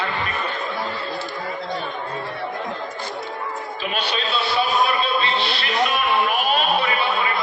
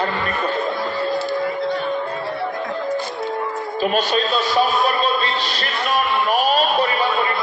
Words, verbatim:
তোমার সহিত সম্পর্ক বিচ্ছিন্ন